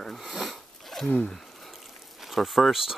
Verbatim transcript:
Hmm. So our first